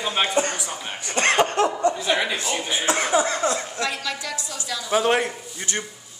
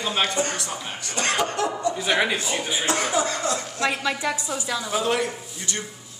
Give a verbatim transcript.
Come back to Tucson Max. He's like, I need to see this. My, my deck slows down a little. By the way, YouTube.